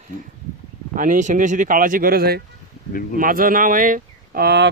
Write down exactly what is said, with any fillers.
आणि शिंदे शेती काळाची गरज आहे. माझं नाव आहे